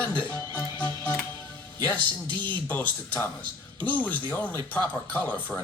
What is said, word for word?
Yes, indeed, boasted Thomas. Blue is the only proper color for an